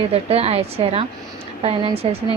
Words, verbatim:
ചെയ്തിട്ട് അയച്ചു തരാം. അപ്പം അതിനനുസരിച്ച്